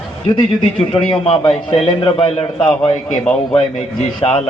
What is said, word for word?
જુદી જુદી ચૂંટણીઓમાં ભાઈ શૈલેન્દ્રભાઈ લડતા હોય કે બાબુભાઈ મેઘજી શાહ